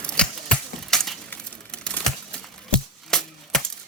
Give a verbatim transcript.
(no speech)